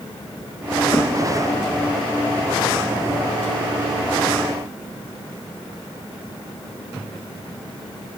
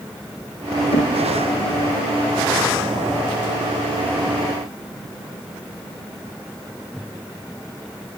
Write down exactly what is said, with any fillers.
(no speech)